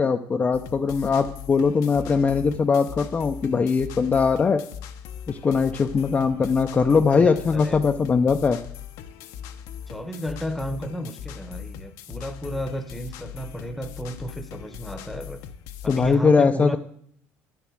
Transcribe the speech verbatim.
आपको रात को अगर आप बोलो तो मैं अपने मैनेजर से बात करता हूँ कि भाई एक बंदा आ रहा है, उसको नाइट शिफ्ट में काम करना, कर लो भाई, अच्छा खासा पैसा बन जाता है। चौबीस घंटा काम करना मुश्किल है भाई, ये पूरा पूरा अगर चेंज करना पड़ेगा तो तो फिर समझ में आता है। बट तो भाई फिर ऐसा